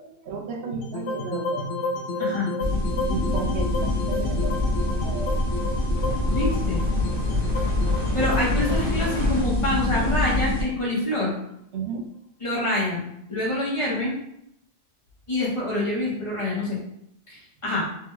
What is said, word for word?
Pregunté con mi paquete, pero ajá. ¿Viste? Pero hay personas que lo hacen como pan, o sea, rayan el coliflor, uh-huh. Lo rayan, luego lo hierven y después, o lo hierven y después lo rayan, no sé. Ajá.